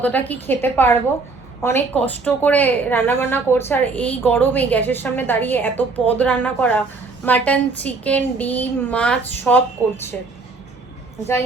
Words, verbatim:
কতটা কি খেতে পারবো, অনেক কষ্ট করে রান্না বান্না করছে। আর এই গরমে গ্যাসের সামনে দাঁড়িয়ে এত পদ রান্না করা, মাটন, চিকেন, ডিম, মাছ সব করছে। যাই